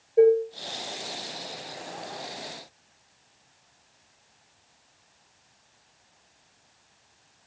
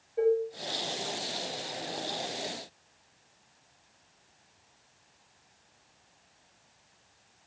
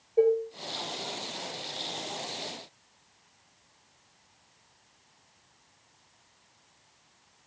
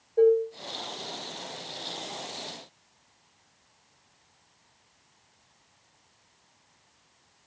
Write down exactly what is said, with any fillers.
(no speech)